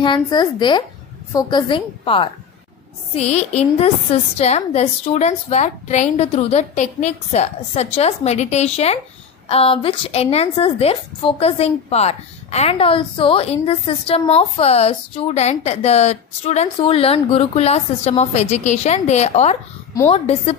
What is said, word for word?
enhances their focusing power. See, in this system, the students were trained through the techniques uh, such as meditation, uh, which enhances their focusing power. And also, in the system of uh, student, the students who learn Gurukula system of education, they are more disciplined